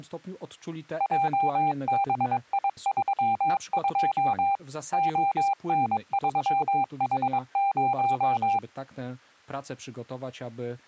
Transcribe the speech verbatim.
stopniu odczuli te ewentualnie negatywne skutki, na przykład oczekiwania. W zasadzie ruch jest płynny i to z naszego punktu widzenia było bardzo ważne, żeby tak tę pracę przygotować, aby